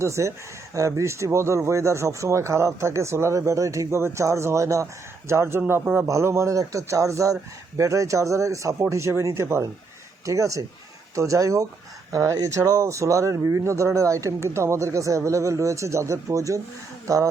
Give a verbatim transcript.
আছে বৃষ্টি বদল ওয়েদার সবসময় খারাপ থাকে, সোলারের ব্যাটারি ঠিকভাবে চার্জ হয় না, যার জন্য আপনারা ভালো মানের একটা চার্জার ব্যাটারি চার্জারের সাপোর্ট হিসেবে নিতে পারেন। ঠিক আছে, তো যাই হোক, এছাড়াও সোলারের বিভিন্ন ধরনের আইটেম কিন্তু আমাদের কাছে অ্যাভেলেবেল রয়েছে। যাদের প্রয়োজন তারা